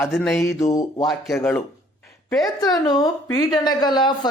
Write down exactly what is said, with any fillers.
ಹದಿನೈದು ವಾಕ್ಯಗಳು. ಪೇತ್ರನು ಪೀಡನೆಗಳ